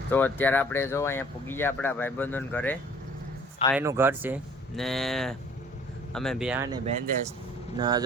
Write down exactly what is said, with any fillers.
તો અત્યારે આપણે જો અહીંયા પૂગી ગયા આપણા ભાઈબંધોને ઘરે. આ એનું ઘર છે ને અમે બિહાને બેંદેશ